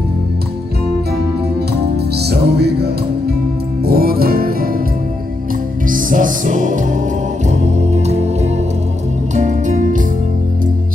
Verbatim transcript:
Salviga odvela sa sobom.